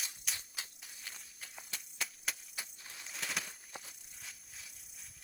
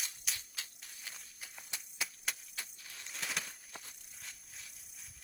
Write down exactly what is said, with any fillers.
(no speech)